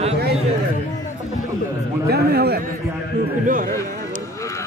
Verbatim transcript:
क्या नहीं होगा?